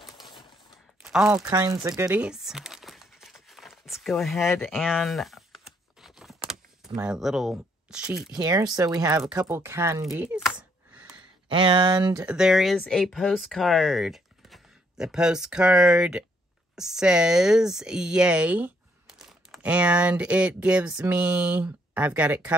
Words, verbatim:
all kinds of goodies. Let's go ahead and my little sheet here. So we have a couple candies, and there is a postcard. The postcard says yay, and it gives me, I've got it covered